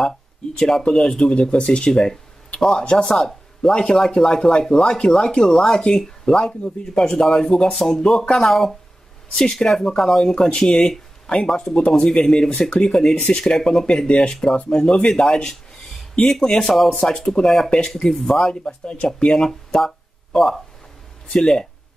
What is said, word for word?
e tirar todas as dúvidas que vocês tiverem. Ó, já sabe, like, like, like, like, like, like, like, hein? Like no vídeo para ajudar na divulgação do canal. Se inscreve no canal aí no cantinho aí, aí embaixo do botãozinho vermelho, você clica nele e se inscreve para não perder as próximas novidades. E conheça lá o site Tucunaré Pesca, que vale bastante a pena, tá? Ó, filé.